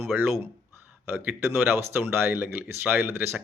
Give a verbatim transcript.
വെള്ളവും കിട്ടുന്ന ഒരവസ്ഥ ഉണ്ടായില്ലെങ്കിൽ ഇസ്രായേലിനെതിരെ